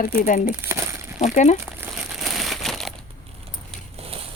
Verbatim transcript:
ఇదండి. ఓకేనా.